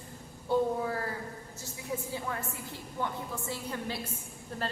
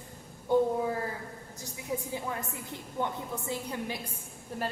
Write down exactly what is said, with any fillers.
or just because he didn't want to see pe- want people seeing him mix the medicine